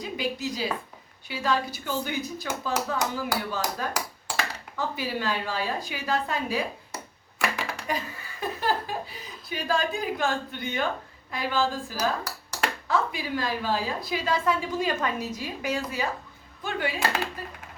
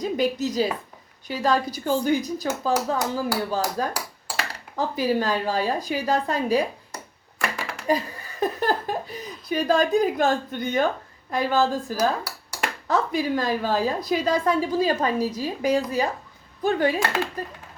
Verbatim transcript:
Bekleyeceğiz. Şöyle daha küçük olduğu için çok fazla anlamıyor bazen. Aferin Merva'ya. Şöyle daha sen de. Şöyle daha direkt bastırıyor. Erva'da sıra. Aferin Merva'ya. Şöyle daha sen de bunu yap anneciğim. Beyazı yap. Vur böyle tık tık.